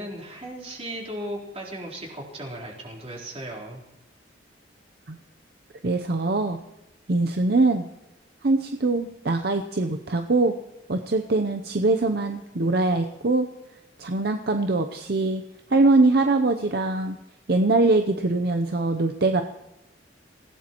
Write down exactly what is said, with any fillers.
한시도 빠짐없이 걱정을 할 정도였어요. 그래서 민수는 한시도 나가 있질 못하고 어쩔 때는 집에서만 놀아야 했고 장난감도 없이 할머니 할아버지랑 옛날 얘기 들으면서 놀 때가